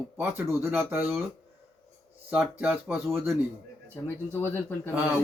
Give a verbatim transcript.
पासष्ट होतं ना आता जवळ साठच्या आसपास वजन आहे. तुमचं वजन पण कमी